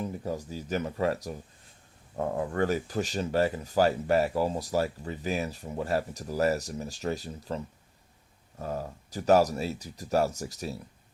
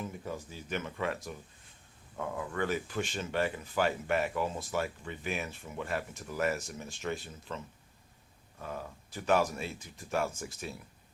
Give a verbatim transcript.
because these Democrats are, are really pushing back and fighting back, almost like revenge from what happened to the last administration from uh, two thousand eight to two thousand sixteen.